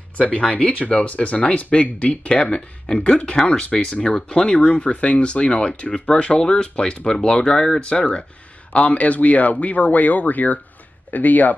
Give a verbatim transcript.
Set behind each of those is a nice big deep cabinet and good counter space in here with plenty of room for things, you know, like toothbrush holders, place to put a blow dryer, et cetera. Um, as we uh, weave our way over here, the uh,